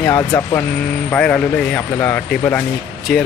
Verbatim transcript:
आज आपण बाहेर आलेलो आहे. आपल्याला टेबल आणि चेअर